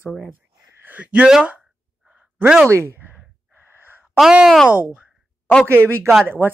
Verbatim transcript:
forever. Yeah? Really? Oh! Okay, we got it. What's